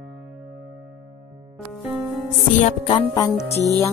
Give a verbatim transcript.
Siapkan panci yang